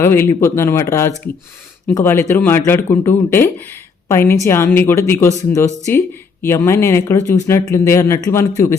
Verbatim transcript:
వెళ్ళిపోతుంది అనమాట రాజ్కి. ఇంకా వాళ్ళిద్దరూ మాట్లాడుకుంటూ ఉంటే పైనుంచి ఆమ్ని కూడా దిగొస్తుంది. వచ్చి ఈ అమ్మాయి నేను ఎక్కడో చూసినట్లుంది అన్నట్లు మనకు చూపిస్తుంది.